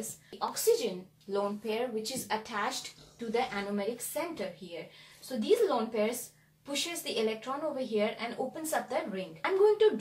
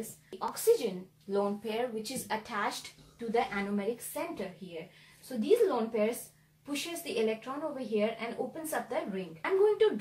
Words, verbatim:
is the oxygen lone pair which is attached to the anomeric center here. So these lone pairs pushes the electron over here and opens up the ring. I'm going to